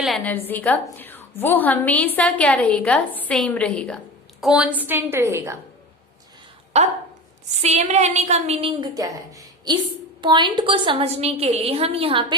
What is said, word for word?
Energy का वो हमेशा क्या रहेगा, सेम रहेगा, कांस्टेंट रहेगा। अब सेम रहने का मीनिंग क्या है, इस पॉइंट को समझने के लिए हम यहाँ पे